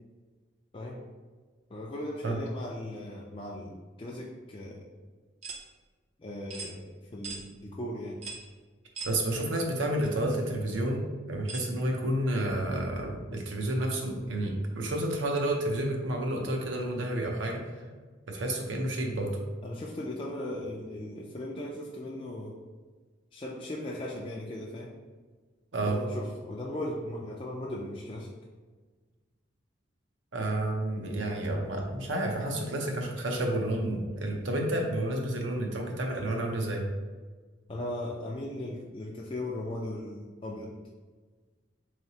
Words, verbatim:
فاهم؟ كل ده مش هيليق فاهم. مع ال مع الكلاسيك آه، في الديكور يعني. بس بشوف ناس بتعمل إطارات التلفزيون بحيث إن هو يكون آه، التلفزيون نفسه، يعني مش شرط الحوار ده، اللي هو التلفزيون بيكون معمول له إطار كده لونه ذهبي أو حاجة، فتحسه كأنه شيك برضه. انا شفت الاطار ال- ال- الفريم ده، شفت منه شب شبه خشب يعني كده، فاهم؟ ده اه. شفته، وده المود م- يعتبر مودرن مش كلاسيك. آم، يعني ما- مش عارف، حاسه كلاسيك عشان خشب واللون ال- طب انت بمناسبة اللون، انت ممكن تعمل الوان عاملة ازاي؟ انا اميل لل- للكافيه والرمادي والابيض.